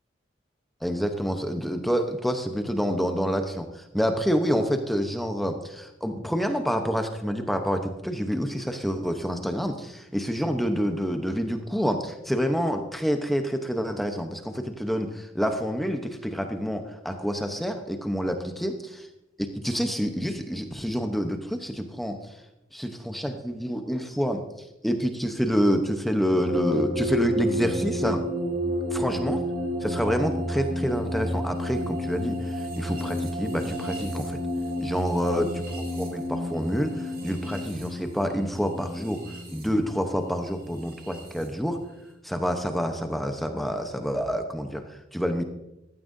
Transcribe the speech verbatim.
Exactement. ça. De- Toi, toi c'est plutôt dans, dans, dans l'action. Mais après, oui, en fait, euh, genre, euh, premièrement, par rapport à ce que tu m'as dit par rapport à TikTok, j'ai vu aussi ça sur, euh, sur Instagram. Et ce genre de, de, de, de vidéos courtes, c'est vraiment très, très, très, très intéressant. Parce qu'en fait, il te donne la formule, il t'explique rapidement à quoi ça sert et comment l'appliquer. Et tu sais, c'est juste ju- ce genre de, de truc, si tu prends, si tu prends chaque vidéo une fois et puis tu fais le, tu fais le, le- tu fais le- l'exercice, hein, franchement, ça sera vraiment très très intéressant. Après, comme tu as dit, il faut pratiquer, bah tu pratiques en fait. Genre, euh, tu prends formule par formule, je le pratique, j'en sais pas, une fois par jour, deux, trois fois par jour pendant trois, quatre jours. Ça va, ça va, ça va, ça va, ça va, comment dire, tu vas le